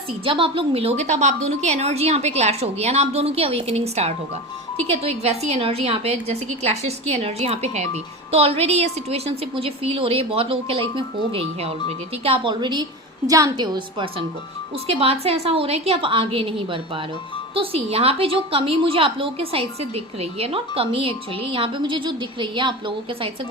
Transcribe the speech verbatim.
जब आप लोग मिलोगे तब आप दोनों की एनर्जी यहाँ पे क्लैश होगी एंड आप दोनों की अवेकनिंग स्टार्ट होगा, ठीक है। तो एक वैसी एनर्जी यहाँ पे जैसे कि क्लैशेस की एनर्जी यहाँ पे है भी। तो ऑलरेडी ये सिचुएशनशिप मुझे फील हो रही है बहुत लोगों के लाइफ में हो गई है ऑलरेडी, ठीक है। आप ऑलरेडी जानते हो इस पर्सन को, उसके बाद से ऐसा हो रहा है कि आप आगे नहीं बढ़ पा रहे हो। तो सी यहाँ पे जो कमी मुझे आप लोगों के साइड से दिख रही है, नॉट कमी एक्चुअली, यहाँ पे मुझे जो दिख रही है आप लोगों के साइड से